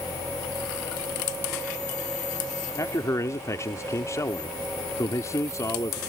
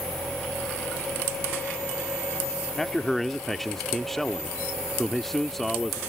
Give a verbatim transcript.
After her and his affections came Selwyn, whom he soon saw was